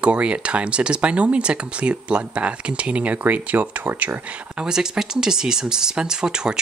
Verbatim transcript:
gory at times, it is by no means a complete bloodbath containing a great deal of torture. I was expecting to see some suspenseful torture